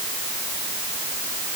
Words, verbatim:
(no speech)